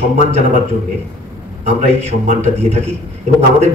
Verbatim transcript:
সম্মান জানাবার জন্য আমরা এই সম্মানটা দিয়ে থাকি এবং আমাদের